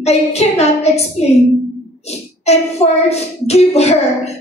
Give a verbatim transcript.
I cannot explain. And forgive her